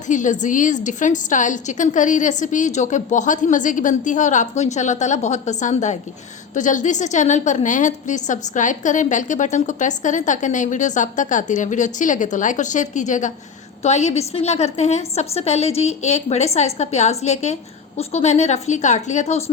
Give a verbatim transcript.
ही लजीज different style chicken curry recipe जो कि बहुत ही मज़े की बनती है और आपको इंशाल्लाह ताला बहुत पसंद आएगी। तो जल्दी से चैनल पर नए हैं तो प्लीज़ सब्सक्राइब करें, बेल के बटन को प्रेस करें ताकि नई वीडियोस आप तक आती रहें। वीडियो अच्छी लगे तो लाइक और शेयर कीजिएगा। तो आइए बिस्मिल्लाह करते हैं। सबसे पहले जी एक बड़े साइज़ का प्याज लेके उसको मैंने रफली काट लिया था। उसमें